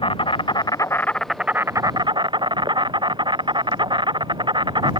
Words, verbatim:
(no speech)